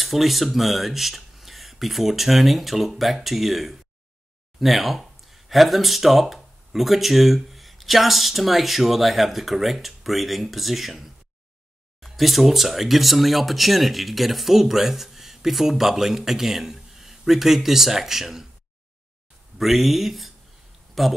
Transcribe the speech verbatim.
fully submerged before turning to look back to you. Now, have them stop, look at you, just to make sure they have the correct breathing position. This also gives them the opportunity to get a full breath before bubbling again. Repeat this action. Breathe,